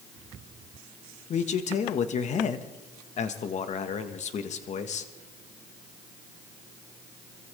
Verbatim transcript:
Reach your tail with your head, asked the water adder in her sweetest voice.